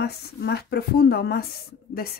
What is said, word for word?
más, más profunda o más des